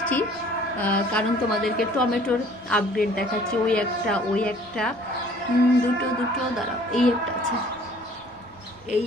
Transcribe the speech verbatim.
কারণ তোমাদেরকে টমেটোর আপগ্রেড দেখাচ্ছি। ওই একটা ওই একটা দুটো দুটো দাঁড়াও, এই একটা আছে, এই